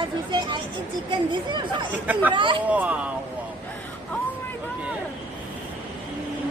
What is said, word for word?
As you say, I eat chicken. This is also eating, right? Wow, wow. Oh my god. Okay.